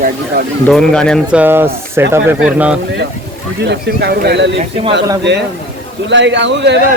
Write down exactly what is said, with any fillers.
दोन गाण्यांचा सेटअप आहे पूर्ण. तुला एक